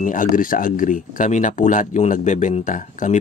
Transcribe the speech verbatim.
Agree sa agree. Kami na po lahat yung nagbebenta. Kami